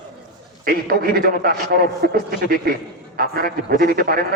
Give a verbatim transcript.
এই তৌহিদি জনতার সরব উপস্থিতি দেখে আপনারা কি বুঝে নিতে পারেন না